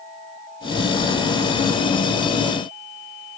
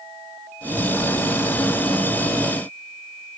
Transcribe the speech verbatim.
(no speech)